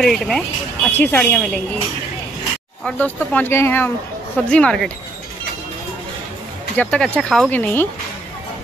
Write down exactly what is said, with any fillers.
Rate में अच्छी साड़ियाँ मिलेंगी। और दोस्तों पहुँच गए हैं हम सब्ज़ी मार्केट। जब तक अच्छा खाओगे नहीं